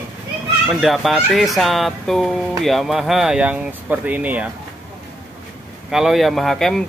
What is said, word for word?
mendapati satu Yamaha yang seperti ini ya. Kalau Yamaha Cam